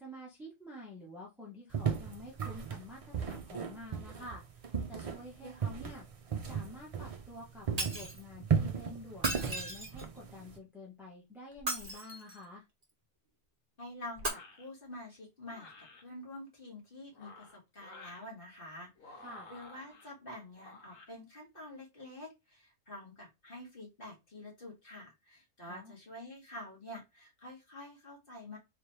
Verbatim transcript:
สมาชิกใหม่หรือว่าคนที่เขายังไม่คุ้นกับมาตรฐานของงานนะคะจะช่วยให้เขาเนี่ยสามารถปรับตัวกับระบบงานที่เร่งด่วนโดยไม่ให้กดดันจนเกินไปได้ยังไงบ้างนะคะให้ลองจับคู่สมาชิกใหม่กับเพื่อนร่วมทีมที่มีประสบการณ์แล้วนะคะหรือว่าจะแบ่งงานออกเป็นขั้นตอนเล็กๆพร้อมกับให้ฟีดแบ็กทีละจุดค่ะก็จะช่วยให้เขาเนี่ยค่อยๆเข้าใจมาก